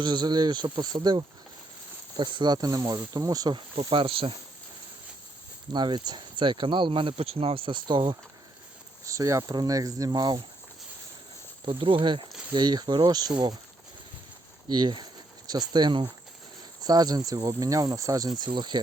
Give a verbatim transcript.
Дуже жалію, що посадив, так сказати не можу. Тому що, по-перше, навіть цей канал в мене починався з того, що я про них знімав. По-друге, я їх вирощував і частину саджанців обміняв на саджанці лохи.